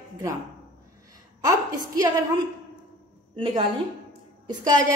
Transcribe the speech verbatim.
ग्राम। अब इसकी अगर हम निकालें, इसका आ जाए